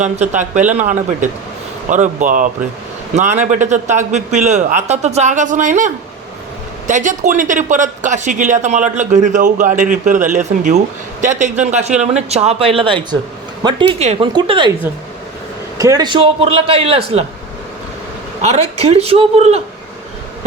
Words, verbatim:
आमचं ताक प्यायला नाणेपेठेत. अरे बापरे, नाणेपेठेचं ताक बीक पिलं. आता तर जागाच नाही ना. त्याच्यात कोणीतरी परत काशी गेली. आता मला वाटलं घरी जाऊ, गाडी रिपेअर झाली असं घेऊ. त्यात एक जण काशी गेला म्हणजे चहा प्यायला जायचं. मग ठीक आहे, पण कुठं जायचं? खेड शिवापूरला कैलासला. अरे खेड शिवापूरला